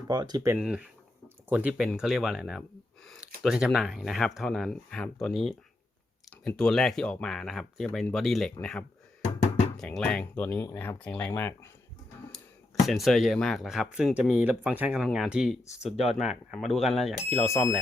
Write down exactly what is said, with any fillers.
เพราะที่เป็นคนที่เป็นเขาเรียกว่าอะไรนะครับตัวแทนจำหน่ายนะครับเท่านั้นนะครับตัวนี้เป็นตัวแรกที่ออกมานะครับที่เป็นบอดี้เหล็กนะครับแข็งแรงตัวนี้นะครับแข็งแรงมากเซ็นเซอร์เยอะมากนะครับซึ่งจะมีฟังก์ชันการทำงานที่สุดยอดมากมาดูกันแล้วอย่างที่เราซ่อมแล้ว